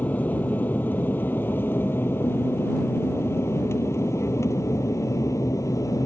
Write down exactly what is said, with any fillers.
(no speech)